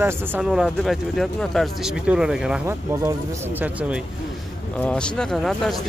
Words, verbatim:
Darsda sanolardi deb aytib o'tyapti. Notariusda ish bitaverar ekan. Rahmat. Bozoringiz charchamang. Shunaqa notariusda